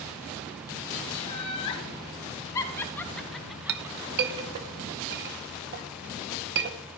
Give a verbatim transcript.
(no speech)